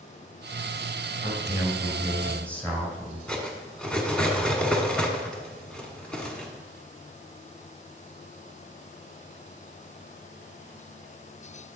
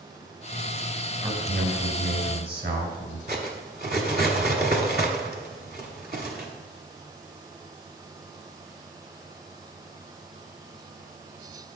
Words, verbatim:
Ok, ok, salvo.